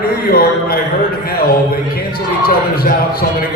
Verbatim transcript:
New York, I heard hell, they canceled each other's out, somebody